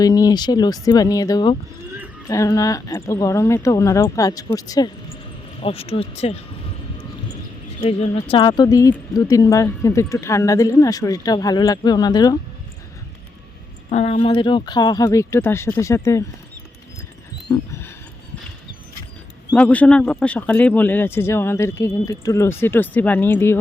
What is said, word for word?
নিয়ে এসে লস্যি বানিয়ে দেবো, কেননা এত গরমে তো ওনারাও কাজ করছে, কষ্ট হচ্ছে, সেই জন্য চা তো দিই দু তিনবার, কিন্তু একটু ঠান্ডা দিলে না শরীরটা ভালো লাগবে ওনাদেরও, আর আমাদেরও খাওয়া হবে একটু তার সাথে সাথে। বাবু সোনার পাপা সকালেই বলে গেছে যে ওনাদেরকে কিন্তু একটু লস্যি টস্যি বানিয়ে দিও।